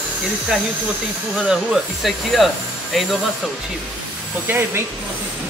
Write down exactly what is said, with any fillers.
Aqueles carrinhos que você empurra na rua, isso aqui, ó, é inovação, time. Qualquer evento que vocês